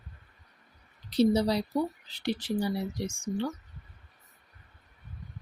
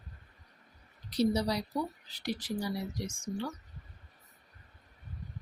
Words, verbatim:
కింద వైపు స్టిచ్చింగ్ అనేది చేస్తున్నా.